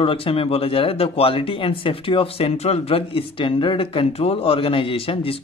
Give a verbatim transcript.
introduction में बोला जा रहा है the quality and safety of central drug standard control organisation, जिसको